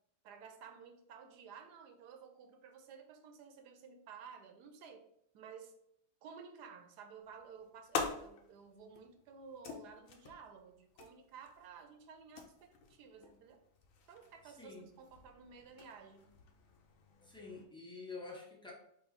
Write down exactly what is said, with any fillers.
para gastar muito tal dia. Ah, não, então eu vou cobro para você, depois quando você receber você me paga. Não sei, mas comunicar, sabe? Eu, eu, passo, eu, eu vou muito pelo lado do diálogo, de comunicar para a gente alinhar as expectativas, entendeu? Pra não ficar com as pessoas desconfortáveis no meio da viagem. Sim, e eu acho que